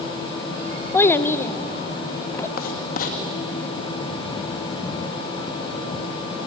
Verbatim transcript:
Hola, mira.